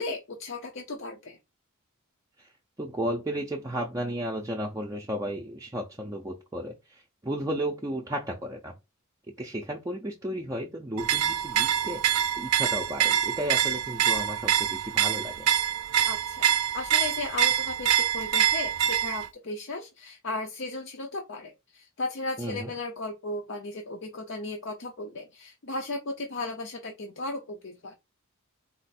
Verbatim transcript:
উৎসাহটা কিন্তু বাড়বে। তো গল্পের এই যে ভাবনা নিয়ে আলোচনা করলে সবাই স্বচ্ছন্দ বোধ করে। ভুল হলেও কেউ ঠাট্টা করে না। এতে শেখার পরিবেশ তৈরি হয়, তো নতুন কিছু লিখতে ইচ্ছাটাও বাড়ে। এটাই আসলে কিন্তু আমার সবচেয়ে বেশি ভালো লাগে। আচ্ছা, আসলে এই যে আলোচনা ভিত্তিক পরিবেশে শেখার আত্মবিশ্বাস আর সৃজনশীলতা বাড়ে। তাছাড়া হুম, হুম। ছেলেমেলার গল্প বা নিজের অভিজ্ঞতা নিয়ে কথা বললে ভাষার প্রতি ভালোবাসাটা কিন্তু আরো গভীর হয়।